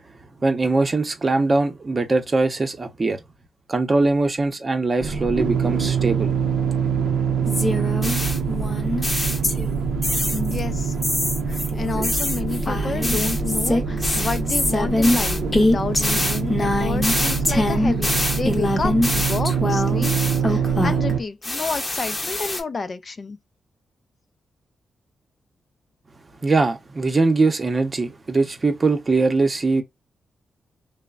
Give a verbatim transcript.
When emotions clamp down, better choices appear. Control emotions and life slowly becomes stable. Zero, one, two, Yes, and also many people five, don't know six, what they want seven, in life without eight, reason. nine, Effort feels like a ten, heavy. They wake up, eleven, work, twelve sleep, and o'clock. repeat. No excitement and no direction. Yeah, vision gives energy. Rich people clearly see